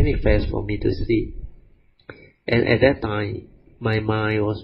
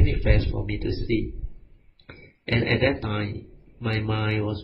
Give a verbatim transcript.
manifest for me to see. And at that time, my mind was